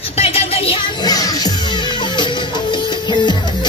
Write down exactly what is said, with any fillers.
빨간 걸 향나